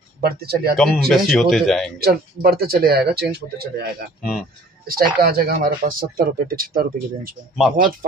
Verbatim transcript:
बढ़ते चले जाते हैं, चेंज होते जाएंगे, चल बढ़ते चले जाएगा, चेंज होते चले जाएगा। इस टाइप का आ जाएगा हमारे पास सत्तर रुपए पचहत्तर रुपए की रेंज में। बहुत